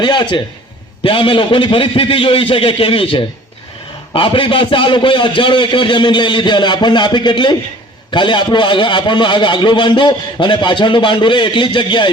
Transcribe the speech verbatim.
છે ત્યાં અમે લોકોની પરિસ્થિતિ જોઈ છે કે કેવી છે. આપણી પાસે આ લોકોએ હજારો એકર જમીન લઈ લીધી અને આપણને આપી કેટલી? ખાલી આપણું આપણનું આગલું બાંડું અને પાછળનું બાંડું રે એટલી જ જગ્યાએ